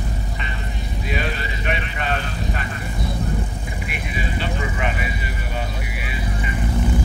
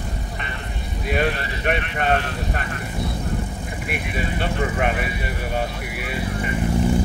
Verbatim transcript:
And the Oval is very proud of the fact that it's completed a number of rallies over the last few years.